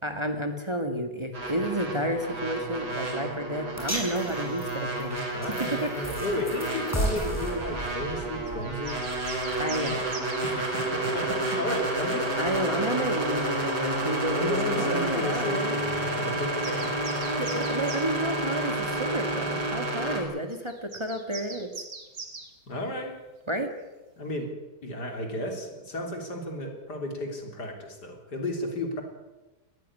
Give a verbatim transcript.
I, I'm, I'm telling you, if it is a dire situation, like life or death, I'm gonna know how to use that thing. I am. I am. I'm on it. How hard is it? I just have to cut off their heads. All right. Right? I mean, yeah, I guess. It sounds like something that probably takes some practice, though. At least a few practice.